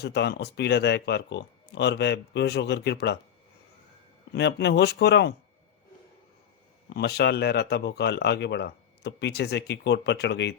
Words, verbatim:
शैतान उस पीड़ादायक वार को और वह बेहोश होकर गिर पड़ा। मैं अपने होश खो रहा हूँ। मशाल लहराता भोकाल आगे बढ़ा तो पीछे से की कोट पर चढ़ गई